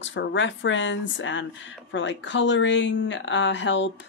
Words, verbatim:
for reference and for like coloring uh, help.